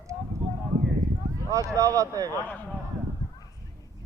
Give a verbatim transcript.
Aç lava tega.